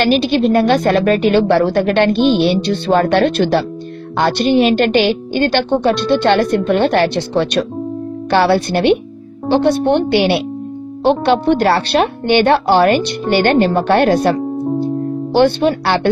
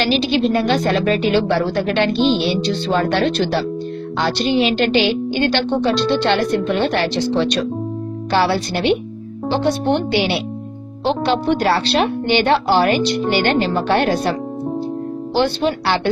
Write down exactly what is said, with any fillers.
అన్నిటికీ భిన్నంగా సెలబ్రిటీలు బరువు తగ్గడానికి ఏం జ్యూస్ వాడతారో చూద్దాం. ఆశ్చర్యం ఏంటంటే ఇది తక్కువ ఖర్చుతో చాలా సింపుల్ గా తయారు చేసుకోవచ్చు. కావలసినవి ఒక స్పూన్ తేనె, ఒక కప్పు ద్రాక్ష లేదా ఆరెంజ్ లేదా నిమ్మకాయ రసం, ఓ స్పూన్ ఆపిల్